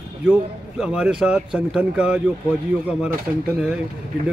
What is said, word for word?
जो हमारे साथ संगठन का जो फौजियों का हमारा संगठन है, इंडियन